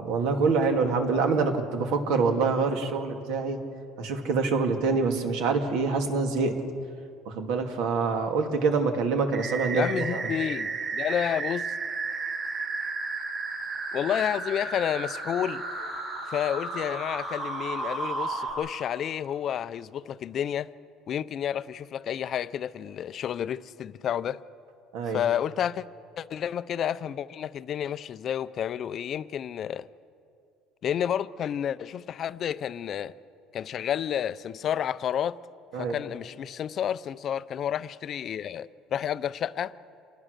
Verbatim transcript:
والله كله حلو الحمد لله. عم ده انا كنت بفكر والله اغير الشغل بتاعي، اشوف كده شغل تاني، بس مش عارف ايه، حاسس ان انا زهقت، واخد بالك؟ فقلت كده اما اكلمك، انا سامع ان يا عم انت. زهقت ايه؟ ده انا بص، والله العظيم يا اخي انا مسحول. فقلت يا جماعه اكلم مين؟ قالوا لي بص خش عليه، هو هيظبط لك الدنيا ويمكن يعرف يشوف لك اي حاجه كده في الشغل الريت ستيت بتاعه ده. ايوه. فقلت اكلمك كده افهم منك الدنيا ماشيه ازاي وبتعملوا ايه، يمكن. لان برضه كان شفت حد كان كان شغال سمسار عقارات. فكان ايوه. مش مش سمسار سمسار كان هو راح يشتري، راح يأجر شقه.